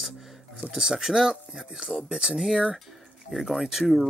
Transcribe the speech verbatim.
Flip the section out. You have these little bits in here. You're going to